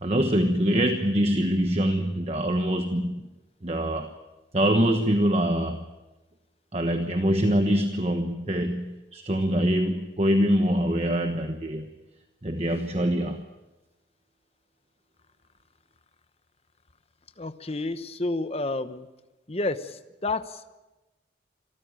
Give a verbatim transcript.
and also it creates this illusion that almost the that almost people are are like emotionally strong, uh, stronger, e- or even more aware than they that they actually are. Okay, so um, yes, that's